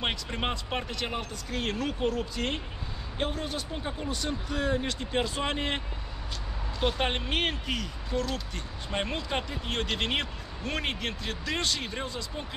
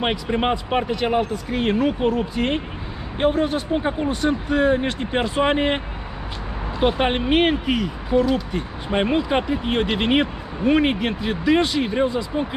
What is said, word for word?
M-a exprimat partea cealaltă, scrie nu corupției. Eu vreau să spun că acolo sunt niște persoane totalmente corupte. Și mai mult ca atât, eu devenit unii dintre dânsii, vreau să spun că